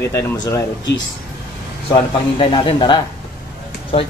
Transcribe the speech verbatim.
Bigyan tayo ng mozzarella cheese. So ano pang hintay natin? Tara. So